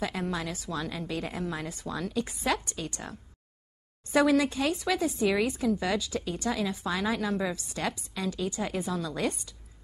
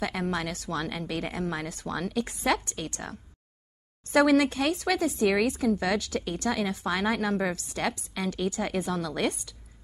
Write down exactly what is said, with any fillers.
for m minus one and beta m minus one except eta. So in the case where the series converged to eta in a finite number of steps and eta is on the list,